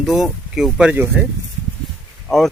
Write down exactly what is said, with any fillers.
दो के ऊपर जो है और